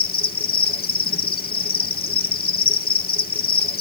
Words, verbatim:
(no speech)